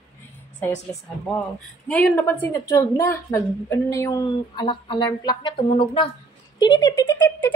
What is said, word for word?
Sayo sila sa mall. Ngayon, napansin niya, twelve na. Nag, ano na yung alarm clock niya, tumunog na. Tinitit, tinitit,